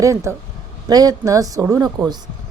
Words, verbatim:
पर्यंत प्रयत्न सोडू नकोस.